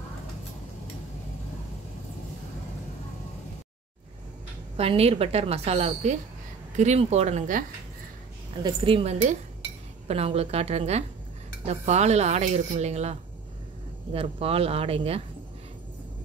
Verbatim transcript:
பன்னீர் butter மசாலாவுக்கு cream போடணுங்க. அந்த க்ரீம் வந்து இப்போ நான் உங்களுக்கு காட்டுறேங்க. இந்த பாலில் ஆடை இருக்கும் இல்லைங்களா, இந்த பால் ஆடைங்க.